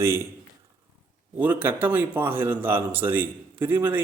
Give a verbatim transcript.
சரி, ஒரு கட்டமைப்பாக இருந்தாலும் சரி, பிரிவினை